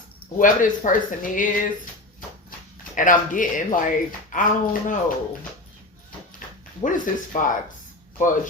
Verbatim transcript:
whoever this person is, and I'm getting like, I don't know. What is this fox? Fudge